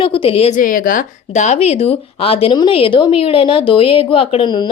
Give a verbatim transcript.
తెలియజేయగా దావీదు, ఆ దినమున ఎదోమీయుడైన దోయేగు అక్కడనున్న